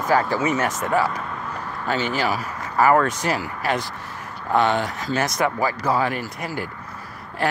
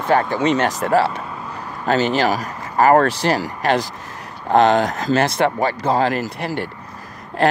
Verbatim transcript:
fact that we messed it up. I mean, you know, our sin has uh, messed up what God intended.